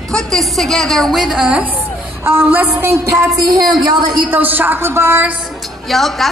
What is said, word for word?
Put this together with us. Um, let's thank Patsy Hemp. Y'all that eat those chocolate bars. Yup, that's